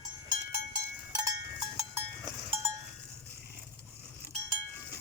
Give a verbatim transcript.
(no speech)